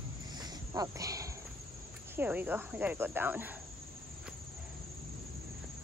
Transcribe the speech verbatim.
Okay, here we go. We gotta go down.